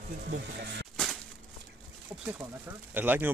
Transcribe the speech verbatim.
dit bomvakket. Op zich wel lekker. Het lijkt nu